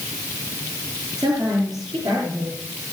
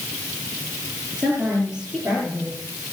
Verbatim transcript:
Sometimes it's too dark here.